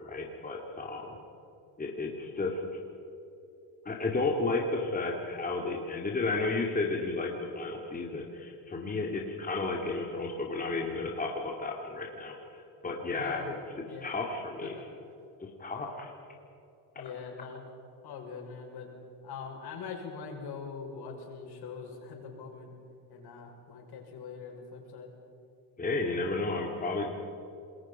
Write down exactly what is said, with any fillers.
right? But um, it, it's just, I, I don't like the fact how they ended it. I know you said that you liked the final season. For me, it's kind of like Game of Thrones, but we're not even going to talk about that one right now. But yeah, it's it's Yeah. tough for me. Just tough. Yeah, no, all good, man. But um, I imagine you might go watch some shows at the moment, and uh, might catch you later at the flip side. Hey, you never know. I'm probably